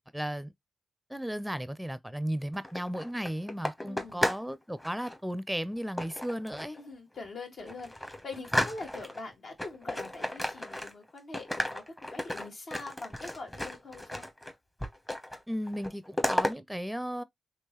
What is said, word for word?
Gọi là, rất là đơn giản để có thể là, gọi là, nhìn thấy mặt nhau mỗi ngày ấy, mà không có, kiểu, quá là tốn kém như là ngày xưa nữa ấy. Chuẩn luôn, chuẩn luôn. Vậy thì không biết là, kiểu, bạn đã từng, gọi là, phải duy trì một cái mối quan hệ nào đó với một cách, gọi là, xa bằng cách gọi điện không ta? Ừm, mình thì cũng có những cái, ơ